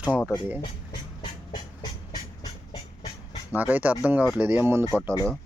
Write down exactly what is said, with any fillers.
కష్టం అవుతుంది. నాకైతే అర్థం కావట్లేదు ఏం ముందు కొట్టాలో.